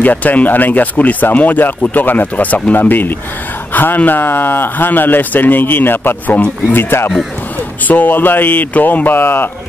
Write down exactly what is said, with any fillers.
ya time anaingia skuli saa moja, kutoka anatoka saa kumi na mbili. Hana hana lifestyle nyingine apart from vitabu. So wallahi tuomba